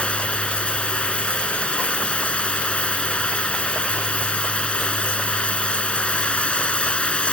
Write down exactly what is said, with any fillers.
(no speech)